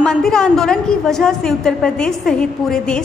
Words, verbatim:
मंदिर आंदोलन की वजह से उत्तर प्रदेश सहित पूरे देश